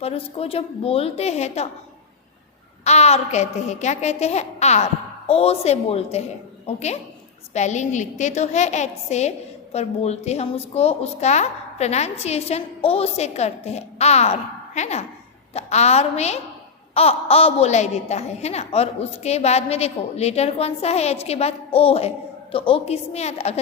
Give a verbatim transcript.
पर उसको जब बोलते हैं तो आर कहते हैं। क्या कहते हैं? आर, ओ से बोलते हैं। ओके, स्पेलिंग लिखते तो है एच से, पर बोलते हम उसको, उसका प्रोनाउंसिएशन ओ से करते हैं, आर, है ना। तो आर में अ अ बोलाई देता है, है ना। और उसके बाद में देखो लेटर कौन सा है? एच के बाद ओ है, तो ओ किस में आता? अगर